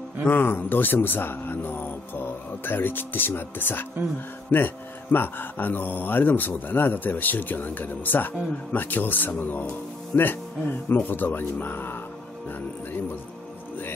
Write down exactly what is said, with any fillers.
うん、うん、どうしてもさあのこう頼り切ってしまってさ、うん、ねまああのあれでもそうだな、例えば宗教なんかでもさ、うん、まあ教祖様のね、うん、もう言葉にまあ何何も